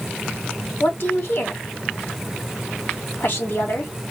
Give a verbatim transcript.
What do you hear? Questioned the other.